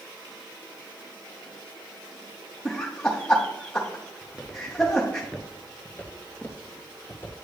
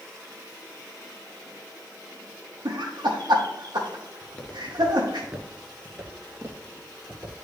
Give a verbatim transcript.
(no speech)